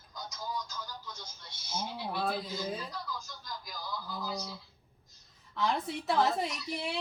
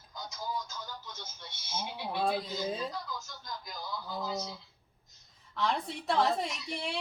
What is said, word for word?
아, 더, 더 나빠졌어. 어, 아, 그래? 생각 없었나 봐. 어. 알았어, 이따 와서 얘기해.